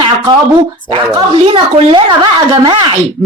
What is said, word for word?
عقابه عقاب لينا كلنا بقى جماعي.